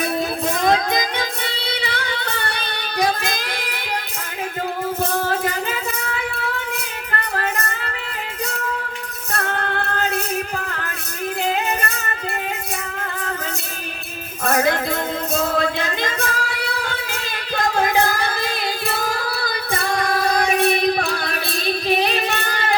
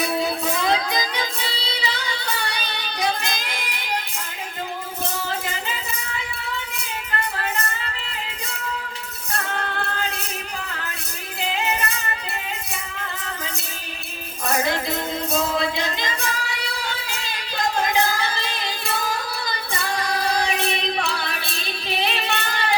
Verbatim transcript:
અડધું ભોજન ગાયોને ખવડાવે જો તાળી પાડી છે